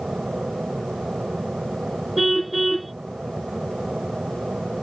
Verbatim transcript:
(no speech)